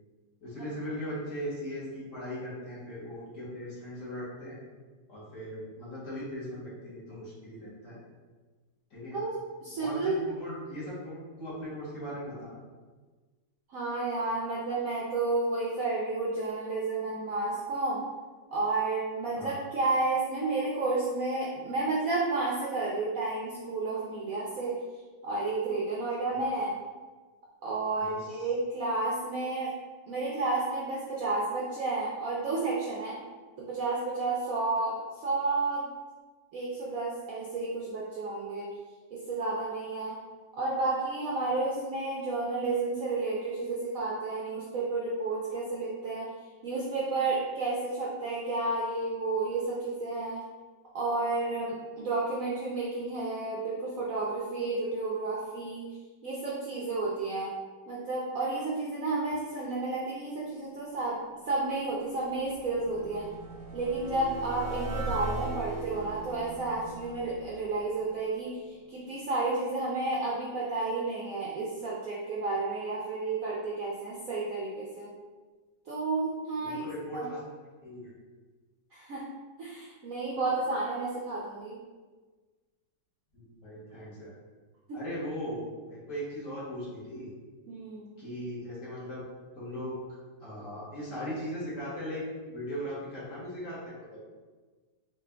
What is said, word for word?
दूसरे सिविल के बच्चे सीएस की पढ़ाई करते हैं, फिर वो उनके प्लेसमेंट्स में बैठते हैं, और फिर मतलब तभी प्लेसमेंट लगती है, नहीं तो मुश्किल ही रहता है। ठीक है। तो और सिविल। देख, तू ये सब छोड़, तू अपने कोर्स के बारे में बता। हाँ यार, मतलब मैं तो वही कर रही हूँ, जर्नलिज्म एंड मास कॉम। और मतलब हाँ। क्या है इसमें मेरे कोर्स में, मैं मतलब वहां से कर रही हूँ, टाइम स्कूल ऑफ मीडिया से। और ये ग्रेटर नोएडा में है। और नाइस। मेरे क्लास में मेरे क्लास में बस पचास बच्चे हैं और दो सेक्शन है। तो पचास पचास, सौ सौ, एक सौ दस, ऐसे ही कुछ बच्चे होंगे। इससे ज्यादा नहीं है। और बाकी हमारे उसमें जर्नलिज्म से रिलेटेड चीजें सिखाते हैं, न्यूज़पेपर रिपोर्ट्स कैसे लिखते हैं, न्यूज़पेपर कैसे छपता है, क्या ये वो ये सब चीजें हैं। और डॉक्यूमेंट्री मेकिंग है, बिल्कुल फोटोग्राफी, वीडियोग्राफी, ये सब चीजें होती हैं। मतलब और ये सब चीजें ना हमें ऐसे सुनने में लगती है कि ये सब चीजें तो सब सब में ही होती, सब में ये स्किल्स होती हैं। लेकिन जब आप इनके बारे में पढ़ते हो ना, तो ऐसा एक्चुअली में रियलाइज होता है कि कितनी सारी चीजें हमें अभी पता ही नहीं है इस सब्जेक्ट के बारे में, या फिर ये करते कैसे हैं सही तरीके से। तो हाँ, ये ये तो रिपोर्ट सब। राइटिंग नहीं है। नहीं, बहुत आसान है, मैं सिखा दूंगी। भाई थैंक्स यार। अरे वो, मेरे को एक चीज और पूछनी थी हम्म। कि जैसे मतलब तुम लोग आ, ये सारी चीजें सिखाते हैं, लाइक वीडियोग्राफी करना भी सिखाते हैं मतलब?